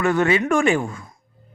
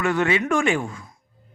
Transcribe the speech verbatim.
లేదు, రెండూ లేవు.